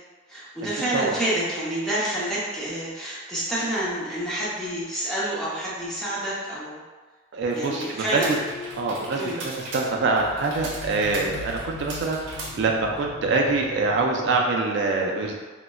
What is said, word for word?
وده أكيد فعلًا طبعًا. فادك، يعني ده خلّاك آآ تستغنى عن إن حد تسأله أو حد يساعدك أو آآ بُصّي، يعني فعلًا بمناسبة آه، بمناسبة إمم. إن أنا أستغنى بقى عن حاجة، آآ أنا كنت مثلًا لمّا كنت آجي آآ عاوز أعمل